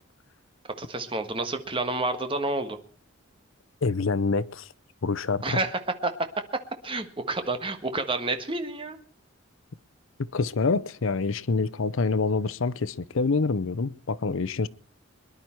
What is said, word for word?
Patates mi oldu? Nasıl bir planın vardı da ne oldu? Evlenmek soru işareti. O kadar o kadar net miydin ya? Kısmen evet. Yani ilişkinin ilk altı ayını baz alırsam kesinlikle evlenirim diyordum. Bakalım ilişkin